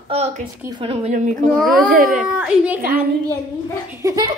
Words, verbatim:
Oh, che schifo, non voglio mica vedere. No, i miei cani, vieni.